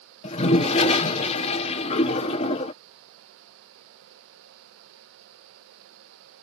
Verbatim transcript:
(no speech)